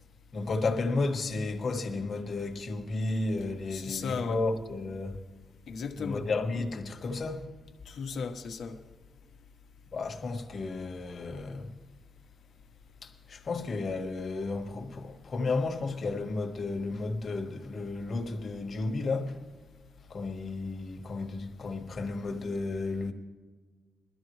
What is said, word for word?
Donc quand t'appelles mode, c'est quoi? C'est les modes euh, Q B, euh, les, C'est les ça, ouais. viewports, euh, le Exactement. mode ermite, les trucs comme ça. Tout ça, c'est ça. Bah, je pense que je pense qu'il y a le en pro- pro- premièrement, je pense qu'il y a le mode le mode de, de- le- l'hôte de J O B là quand ils quand ils quand ils prennent le mode euh, le